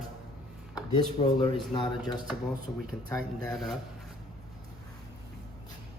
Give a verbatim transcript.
This roller is not adjustable, so we can tighten that up.